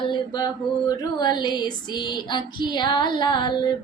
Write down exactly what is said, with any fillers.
बहुर वाले सी अखिया लाल